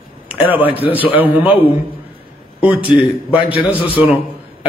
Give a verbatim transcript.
ena banche so enhoma wom utie banche so so no